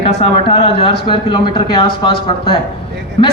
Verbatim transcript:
का साहब अठारह हजार स्क्वायर किलोमीटर के आसपास पड़ता है। मैं